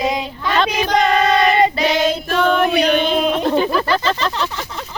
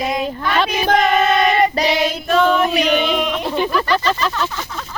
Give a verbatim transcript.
Happy birthday to you!